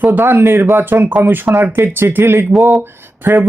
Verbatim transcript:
প্রধান নির্বাচন কমিশনারকে চিঠি লিখব।